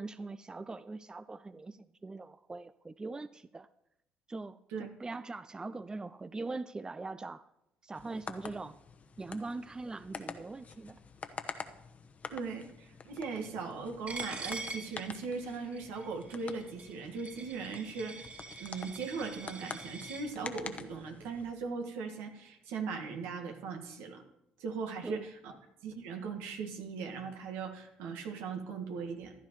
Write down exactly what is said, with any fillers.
成为小狗，因为小狗很明显是那种会回避问题的，就就不要找小狗这种回避问题的，要找小浣熊这种阳光开朗解决问题的。对，而且小狗买的机器人其实相当于是小狗追的机器人，就是机器人是嗯接受了这份感情，其实小狗主动的，但是他最后却先先把人家给放弃了，最后还是呃机器人更痴心一点，然后他就嗯、呃、受伤更多一点。